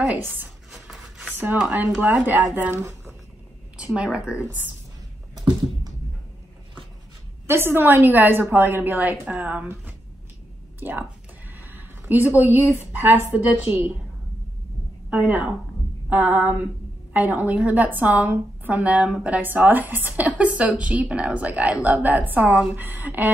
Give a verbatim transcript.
price. So I'm glad to add them to my records. This is the one you guys are probably gonna be like, um, yeah. Musical Youth, Pass the Dutchie. I know. Um, I'd only heard that song from them, but I saw this. It was so cheap, and I was like, I love that song. And